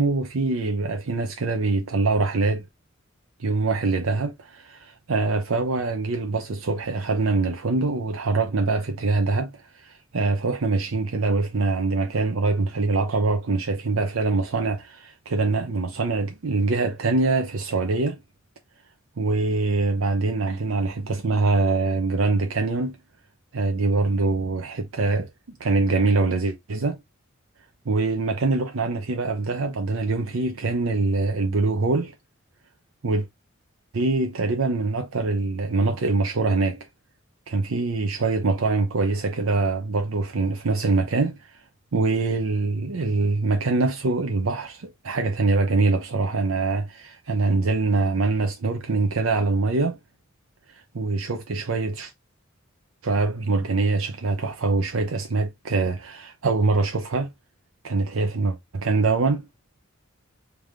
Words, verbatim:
وفي بقى في ناس كده بيطلعوا رحلات يوم واحد لدهب. آه، فهو جه الباص الصبح أخدنا من الفندق واتحركنا بقى في اتجاه دهب. آه، فاحنا ماشيين كده وقفنا عند مكان قريب من خليج العقبة، كنا شايفين بقى فعلا مصانع كده، إن مصانع الجهة التانية في السعودية. وبعدين عدينا على حتة اسمها جراند كانيون. آه، دي برضو حتة كانت جميلة ولذيذة. والمكان اللي احنا قعدنا فيه بقى في دهب قضينا اليوم فيه كان ال- البلو هول. ودي تقريبا من أكتر المناطق المشهورة هناك. كان في شوية مطاعم كويسة كده برضو في, في نفس المكان. والمكان نفسه البحر حاجة تانية بقى جميلة بصراحة. أنا أنا نزلنا عملنا سنوركلينج كده على المية، وشفت شوية شعاب مرجانية شكلها تحفة، وشوية أسماك آه، أول مرة أشوفها كانت هي في المكان دون.